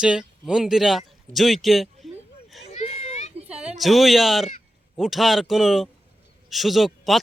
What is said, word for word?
লাস্টে মন্দিরা জুইকে জুই আর উঠার কোনো সুযোগ পাচ্ছে